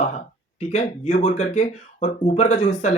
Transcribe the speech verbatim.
ठीक है, ये बोल करके, और ऊपर का जो हिस्सा